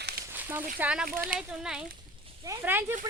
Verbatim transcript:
మాకు చాలా బోర్లు అయితే ఉన్నాయి ఫ్రెండ్స్. ఇప్పుడు